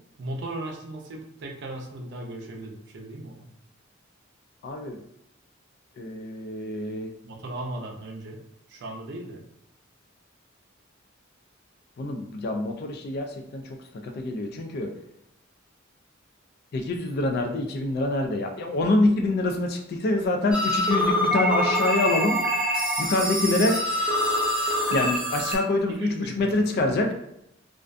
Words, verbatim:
Motor araştırması yapıp tekrar aslında bir daha görüşebiliriz. Bir şey değil mi o? Abi ee... motor almadan önce, şu anda değil de. Bunun ya motor işi gerçekten çok sakata geliyor. Çünkü sekiz yüz lira nerede, iki bin lira nerede ya? ya onun iki bin lirasına çıktıysa zaten üç iki yüzlük bir tane aşağıya alalım. Yukarıdakilere yani aşağı koyduğumuz üç buçuk metre çıkaracak.